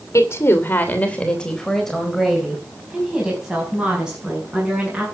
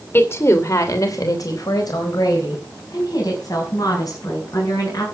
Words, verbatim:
It too had an affinity for its own gravy, and hid itself modestly under an